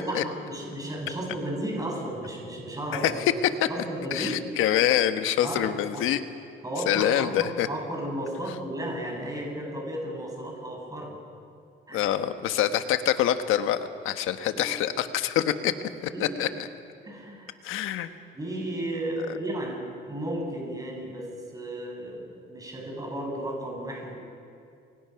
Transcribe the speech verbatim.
لأ، مش مش مش هاسلق بنزين أصلًا، مش مش مش هاعرف هاسلق بنزين. كمان مش هاصرف آه، بنزين! هاوفّر سلام ده! هاوفّر المواصلات كلّها، يعني هي دي كانت طبيعة المواصلات هاوفّرها. آه، بس هتحتاج تاكل أكتر بقى، عشان هتحرق أكتر. دي يعني ممكن يعني، بس مش هتبقى برضه رقم واحد.